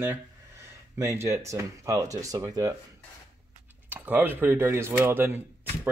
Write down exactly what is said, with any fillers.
there. Main jets and pilot jets, stuff like that. The cars are pretty dirty as well. It doesn't spray